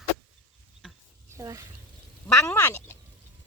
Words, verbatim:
ใช่ปะบังมาเนี่ย